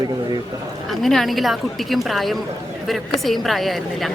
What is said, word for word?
അങ്ങനെയാണെങ്കിൽ ആ കുട്ടിക്കും പ്രായം ഇവരൊക്കെ സെയിം പ്രായമായിരുന്നില്ല.